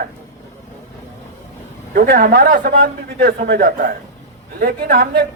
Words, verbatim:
क्योंकि हमारा सामान भी विदेशों में जाता है, लेकिन हमने